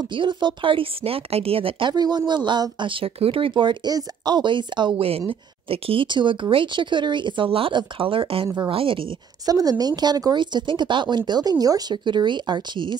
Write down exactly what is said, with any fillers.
beautiful party snack idea that everyone will love, a charcuterie board is always a win. The key to a great charcuterie is a lot of color and variety. Some of the main categories to think about when building your charcuterie are cheese,